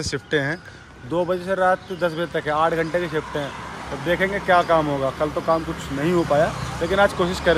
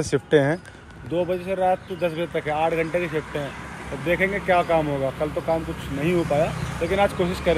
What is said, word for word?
शिफ्टें हैं, दो बजे से रात तो दस बजे तक है, आठ घंटे की शिफ्टें हैं। अब देखेंगे क्या काम होगा। कल तो काम कुछ नहीं हो पाया, लेकिन आज कोशिश करें।